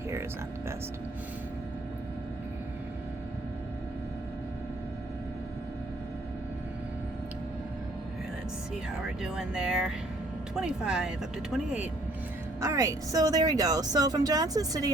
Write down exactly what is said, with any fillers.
here is not the best. Alright, let's see how we're doing there. twenty-five up to twenty-eight. Alright, so there we go. So from Johnson City